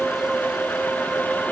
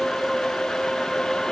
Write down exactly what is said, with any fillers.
(no speech)